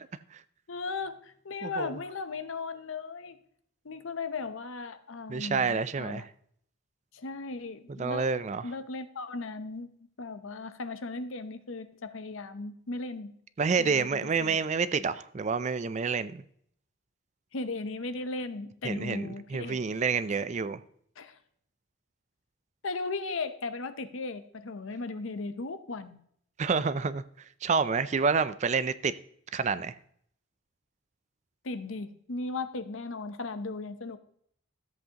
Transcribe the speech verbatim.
เออนี่โอ้โหแบบไม่หลับไม่นอนเลยนี่ก็เลยแบบว่าอ่าไม่ใช่แล้วใช่ไหมเอาใช่มันต้องเลิกเลิกเนาะเลิกเล่นตอนนั้นแบบว่าใครมาชวนเล่นเกมนี่คือจะพยายามไม่เล่นแล้วเฮเดให้ผ่านไปไม่ไม่ไม่ไม่ไม่ติดเหรอหรือว่าไม่ยังไม่ได้เล่นเฮเดนี้ไม่ได้เล่นแต่ดูเห็นเห็นเห็นพี่เอกผู้หญิงเล่นกันเยอะอยู่แต่ดูพี่เอกกลายเป็นว่าติดพี่เอกปะโถเอ้ยมาดูเฮเดทุกวัน ชอบไหมคิดว่าถ้าไปเล่นนี่ติดขนาดไหนติดดินี่ว่าติดแน่นอนขนาดดูยังสนุก